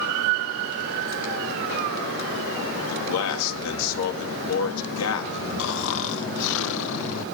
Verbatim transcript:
Last and saw them more to gap.